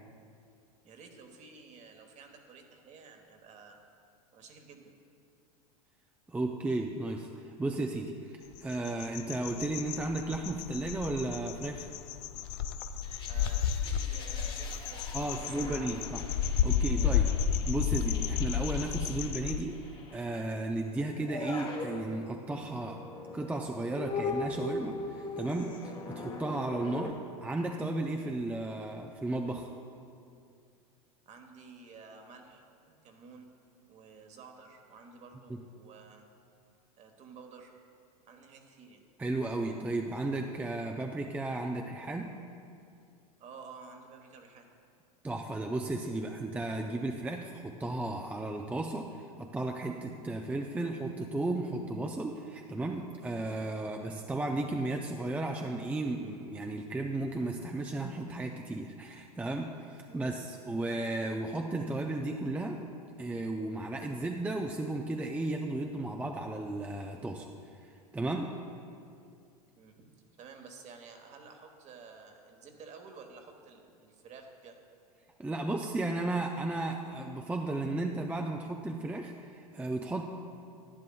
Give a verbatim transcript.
يا ريت لو في لو في عندك طريقه تحليه هيبقى مشاكل جدا. اوكي نايس. بص يا سيدي، آه انت قلت لي ان انت عندك لحمه في الثلاجه ولا فراخ؟ اه صدور بانيه صح. اوكي طيب بص يا سيدي، احنا الاول هناخد صدور البانيه دي آه نديها كده ايه، يعني نقطعها قطع صغيره كانها شاورما، تمام؟ وتحطها على النار. عندك توابل ايه في في المطبخ؟ عندي ملح، كمون، وزعتر، وعندي برضو توم باودر، عندي حاجات كتير. حلو قوي. طيب عندك بابريكا، عندك ريحان؟ اه اه عندي بابريكا وريحان. تحفه ده. بص يا سيدي بقى، انت تجيب الفراخ حطها على الطاسه، قطع لك حته فلفل، حط توم، حط بصل، تمام؟ آه بس طبعا دي كميات صغيره عشان ايه، يعني الكريب ممكن ما يستحملش هنحط حاجات كتير، تمام؟ بس وحط التوابل دي كلها آه ومعلقه زبده، وسيبهم كده ايه ياخدوا يدوا مع بعض على الطاسه، تمام؟ تمام. بس يعني هل احط الزبده الاول ولا احط الفراخ كده؟ لا بص، يعني انا انا بفضل ان انت بعد ما تحط الفراخ آه وتحط